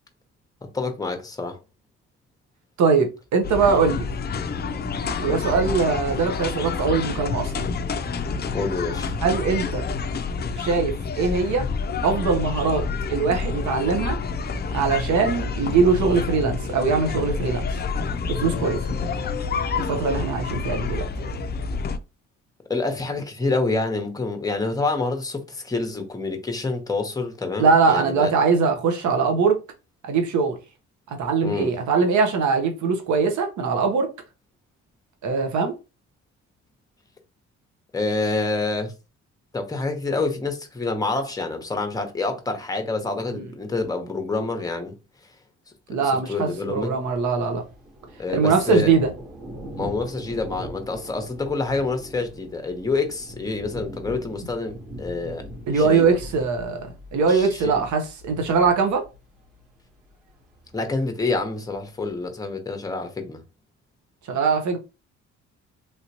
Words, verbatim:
اتفق معاك الصراحة. طيب انت بقى قول لي، وده سؤال آه، ده انا كنت هسألك في اول المكالمه اصلا. قول يا باشا. هل انت شايف ايه هي افضل مهارات الواحد يتعلمها علشان يجيله شغل فريلانس او يعمل شغل فريلانس بفلوس كويسه الفتره اللي احنا عايشين فيها دي دلوقتي؟ لا، في حاجات كتير قوي يعني ممكن، يعني طبعا مهارات السوفت سكيلز والكوميونيكيشن، تواصل، لا تمام لا، انا يعني دلوقتي ده. عايز اخش على ابورك اجيب شغل. اتعلم امم ايه اتعلم ايه عشان اجيب فلوس كويسه من على ابورك؟ آه فاهم. آه... طب في حاجات كتير قوي، في ناس في ما اعرفش يعني بصراحة، مش عارف ايه اكتر حاجة، بس اعتقد ان انت تبقى بروجرامر يعني، لا سوفت مش وير حاسس ديفلوبمنت. بروجرامر، لا لا لا. بس المنافسه آه، شديده. ما هو منافسة شديدة، مع ما انت اصل اصل انت كل حاجة منافسة فيها شديدة، اليو اكس مثلا تجربة المستخدم آه، اليو اي يو شديدة. اكس. اليو اي يو اكس، لا شديد. حاسس انت شغال على كانفا. لا كانت ايه يا عم، صباح الفل، لا كانت ايه، انا شغال على فيجما. شغال على فكره.